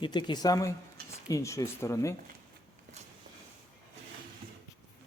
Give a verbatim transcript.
І такий самий з іншої сторони.